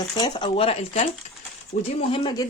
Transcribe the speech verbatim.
شفاف او ورق الكلك، ودي مهمه جدا